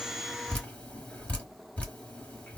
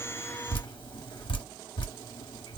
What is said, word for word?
(no speech)